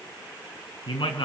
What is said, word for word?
You might not